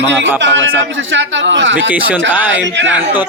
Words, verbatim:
Mga Papa, what's up? Vacation time ng